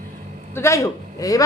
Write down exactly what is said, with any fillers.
তো যাই হোক এবার